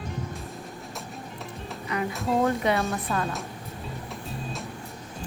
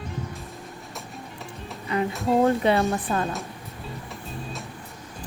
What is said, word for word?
and whole garam masala.